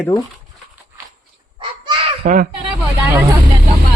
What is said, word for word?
तू